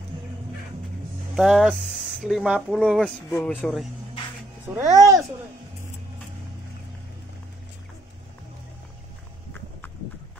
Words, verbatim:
Tes lima puluh wis mbuh wis sore. Sore, sore.